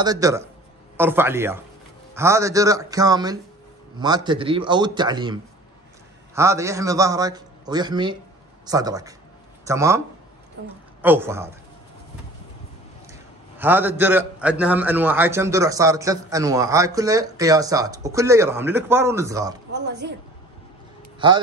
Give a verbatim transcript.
هذا الدرع ارفع لي اياه. هذا درع كامل مال التدريب او التعليم. هذا يحمي ظهرك ويحمي صدرك. تمام؟ تمام. عوفه هذا. هذا الدرع عندنا هم انواع. هاي كم درع صار؟ ثلاث انواع. هاي كلها قياسات وكلها يرهم للكبار وللصغار. والله زين. هذا